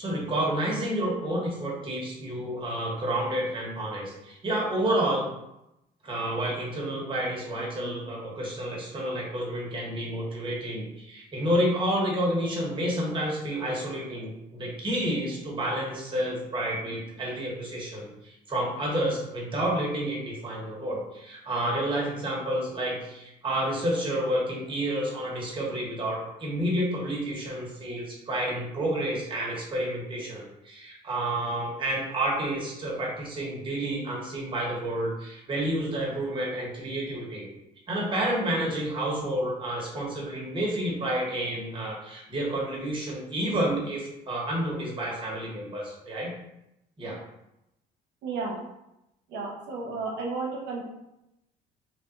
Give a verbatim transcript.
So recognizing your own effort keeps you uh, grounded and honest. Yeah, overall, uh, while internal pride is vital, uh, occasional external acknowledgement can be motivating. Ignoring all recognition may sometimes feel isolating. The key is to balance self pride with healthy appreciation from others without letting it define your worth. Uh, real life examples like a researcher working years on a discovery without immediate publication feels pride in progress and experimentation. Um, an artist practicing daily unseen by the world values the improvement and creativity. And a parent managing household uh, responsibility may feel pride in uh, their contribution, even if uh, unnoticed by family members, right? Yeah. Yeah, yeah. So uh, I want to con-